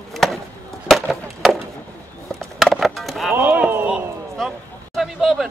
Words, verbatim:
Stop. Czasami moment.